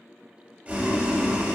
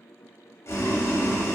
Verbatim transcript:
(no speech)